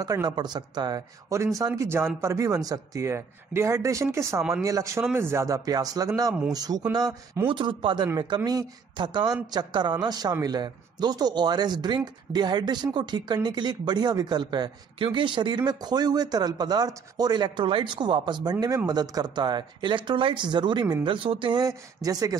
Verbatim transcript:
करना पड़ सकता है और इंसान की जान पर भी बन सकती है। डिहाइड्रेशन के सामान्य लक्षणों में ज्यादा प्यास लगना, मुंह सूखना, मूत्र उत्पादन में कमी, थकान, चक्कर आना शामिल है। दोस्तों, O R S drink dehydration को ठीक करने के लिए एक बढ़िया विकल्प है क्योंकि शरीर में खोए हुए तरल पदार्थ और इलेक्ट्रोलाइट्स को वापस भरने में मदद करता है। इलेक्ट्रोलाइट्स जरूरी मिनरल्स होते हैं जैसे कि